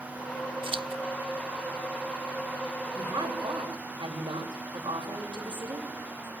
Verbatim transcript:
You've heard of, have you not, the offer to the city?